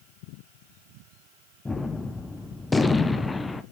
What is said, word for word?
(no speech)